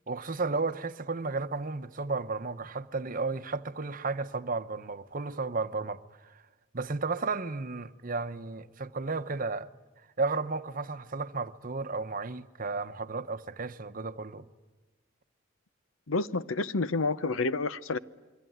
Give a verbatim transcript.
وخصوصا لو تحس كل المجالات عموما بتصب على البرمجة، حتى الاي اي، حتى كل حاجة صب على البرمجة، كله صب على البرمجة. بس انت مثلا يعني في الكلية وكده، ايه اغرب موقف مثلا حصل لك مع دكتور او معيد كمحاضرات او سكاشن وكده كله؟ بص، ما افتكرش ان في مواقف غريبه قوي حصلت